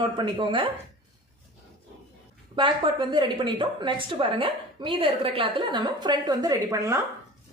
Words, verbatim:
Note பண்ணிக்கோங்க. Back part வந்து ready பண்ணிட்டோம். நெக்ஸ்ட் பாருங்க, மீத இருக்கிற கிளாத்தில் நம்ம ஃப்ரண்ட் வந்து ரெடி பண்ணலாம்.